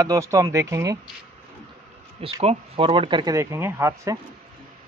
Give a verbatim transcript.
दोस्तों हम देखेंगे इसको फॉरवर्ड करके देखेंगे हाथ से।